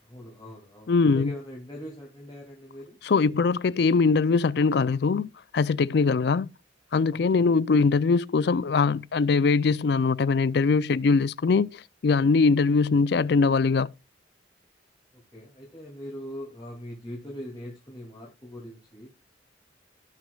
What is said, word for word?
అవును. అవును. అవును. హ్మ్. మీరేమైనా ఇంటర్‌వ్యూస్ అటెండ్ అయ్యారండి మీరు? సో, ఇప్పటివరకైతే ఏమి ఇంటర్‌వ్యూస్ అటెండ్ కాలేదు. యాస్ ఎ టెక్నికల్‌గా. అందుకే నేను ఇప్పుడు ఇంటర్‌వ్యూస్ కోసం ఆహ్, అంటే వెయిట్ చేస్తున్నానన్నమాట. ఏమైనా ఇంటర్‌వ్యూ షెడ్యూల్ చేసుకొని, ఇగ అన్ని ఇంటర్‌వ్యూస్ నుంచి అటెండ్ అవ్వాలిగ. ఓకే. అయితే మీరు ఆహ్, మీ జీవితంలో ఇది నేర్చుకున్న ఈ మార్పు గురించి